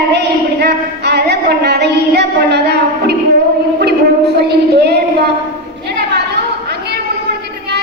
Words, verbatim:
இப்படிதான் அதை பண்ணாத இதை பண்ணாத அப்படி போ இப்படி போன்னு சொல்லிக்கிட்டே இருப்பா.